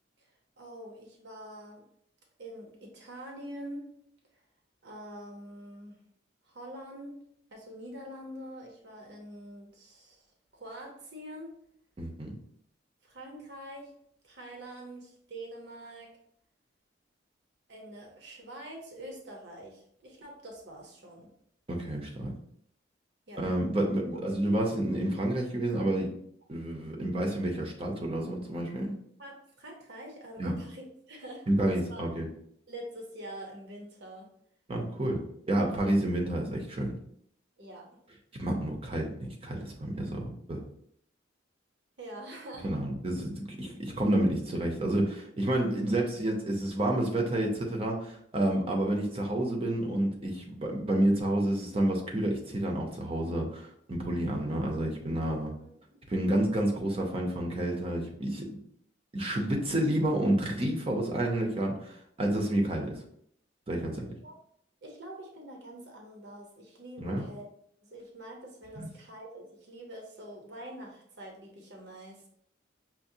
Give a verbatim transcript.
Oh, ich war in Italien, ähm, Holland, also Niederlande. Ich war in Kroatien, Mhm. Frankreich, Thailand, Dänemark, in der Schweiz, Österreich. Ich glaube, das war's schon. Okay, stark. Ja. Ähm, wa- wa- also du warst in, in Frankreich gewesen, aber äh, in weiß in welcher Stadt oder so zum Beispiel? Fra- Frankreich, ähm, in Ja, Paris. in Das Paris, war okay. letztes Jahr im Winter. Ah, cool. Ja, Paris im Winter ist echt schön. Ja, Ich mag nur kalt nicht. Kalt ist bei mir so. äh, ja. Keine Ahnung. Das ist, ich ich komme damit nicht zurecht. Also, ich meine, selbst jetzt, es ist warmes Wetter et cetera. Ähm, aber wenn ich zu Hause bin und ich bei, bei mir zu Hause ist es dann was kühler, ich ziehe dann auch zu Hause einen Pulli an. Ne? Also, ich bin da, ich bin ein ganz, ganz großer Feind von Kälte. Ich, ich, ich schwitze lieber und triefe aus allen Löchern, als dass es mir kalt ist. Sag ich ganz ehrlich. Ich glaube, ich bin da ganz anders. Ich liebe Ja? Kälte. Also ich mag es, wenn es kalt ist. Ich liebe es so. Weihnachtszeit liebe ich am meisten.